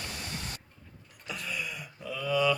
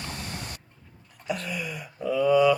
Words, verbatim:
아...